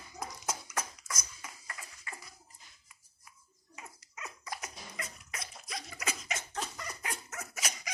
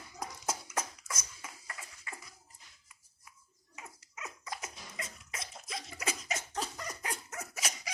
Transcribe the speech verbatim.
(no speech)